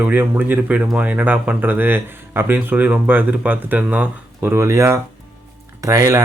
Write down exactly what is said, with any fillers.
Video முடிஞ்சிட்டு போயிடுமா, என்னடா பண்ணுறது அப்படின்னு சொல்லி ரொம்ப எதிர்பார்த்துட்டு இருந்தோம். ஒரு வழியாக ட்ரையல்